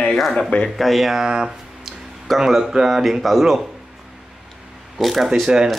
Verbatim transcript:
Này rất là đặc biệt, cây uh, cân lực uh, điện tử luôn của ca tê xê này.